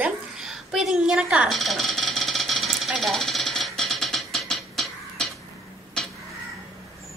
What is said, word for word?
അപ്പോൾ ഇതിങ്ങനെ കറക്കണം കേട്ടോ.